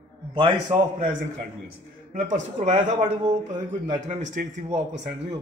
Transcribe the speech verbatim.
बाईस of present continuous. मैंने परसों करवाया था बट वो कोई नेट में मिस्टेक थी, वो आपको सेंड नहीं हो